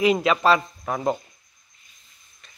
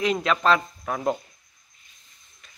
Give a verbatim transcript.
in Japan toàn bộ.